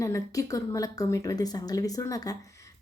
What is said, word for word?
नक्की करून मला कमेंटमध्ये सांगायला विसरू नका.